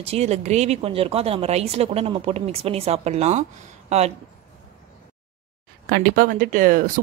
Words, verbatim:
இதில் கிரேவி கொஞ்சம் இருக்கும், அதை நம்ம ரைஸில் கூட நம்ம போட்டு மிக்ஸ் பண்ணி சாப்பிட்லாம். கண்டிப்பாக வந்துட்டு